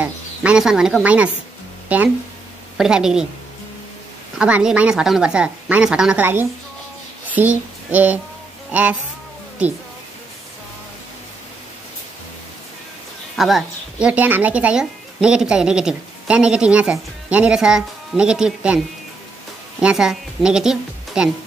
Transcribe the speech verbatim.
Minus one भनेको minus ten forty five degree. अब हामीले माइनस हटाउनुपर्छ। माइनस हटाउनको लागि सिएएसटी। अब यो टेन हामीलाई के चाहियो? नेगेटिभ चाहियो। नेगेटिभ टेन नेगेटिभ यहाँ छ, यहाँनिर छ नेगेटिभ टेन, यहाँ छ नेगेटिभ टेन।